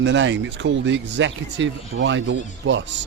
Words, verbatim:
The name, it's called the Executive Bridal Bus.